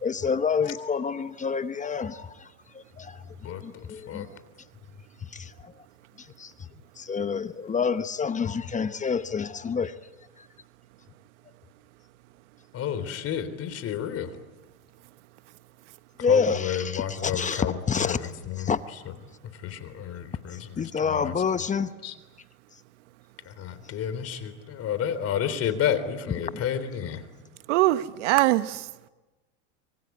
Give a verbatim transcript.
They said a lot of these folk don't even know they be hands. What the fuck? Said uh, a lot of the symptoms you can't tell till it's too late. Oh shit, this shit real. Yeah. Official urge. You thought I was bullshitting? God damn, this shit. Oh, that, oh, this shit back. We finna get paid again. Ooh, yes.